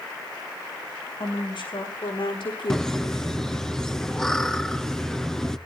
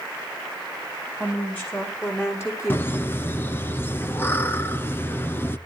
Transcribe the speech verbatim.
A moonstruck romantic youth.